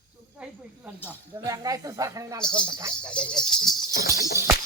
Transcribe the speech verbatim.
வெங்காயத்தை